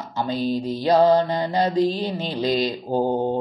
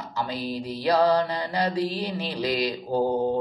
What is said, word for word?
அமைதியான நதியினிலே ஓ